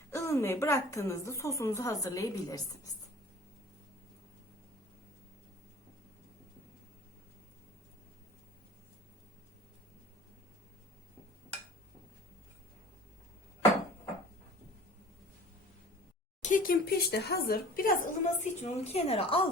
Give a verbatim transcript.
Ilınmaya bıraktığınızda sosunuzu hazırlayabilirsiniz. Kekim pişti, hazır. Biraz ılıması için onu kenara aldım.